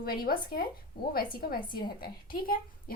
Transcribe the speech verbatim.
Variables क्या है वो वैसी का वैसी रहता है, ठीक है।